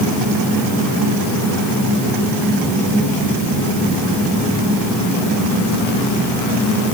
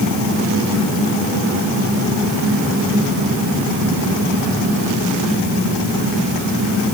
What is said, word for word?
(no speech)